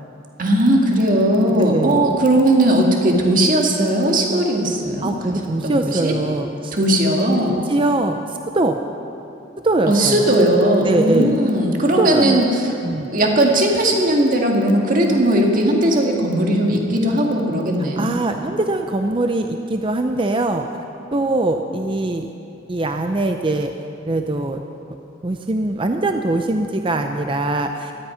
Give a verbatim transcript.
아 그래요? 어 네네. 그러면은 어떻게 도시였어요? 시골이었어요? 아 거기 거주했던 도시였어요. 곳이? 도시요? 심지어 수도, 어 수도였어요. 수도요? 네네. 음 그러면은 수도였는데 음. 약간 칠팔십 년대라 그러면 그래도 뭐 이렇게 현대적인 건물이 좀 있기도 하고 그러겠네요. 아 현대적인 건물이 있기도 한데요. 또 이 이 안에 이제 그래도 도 도심 완전 도심지가 아니라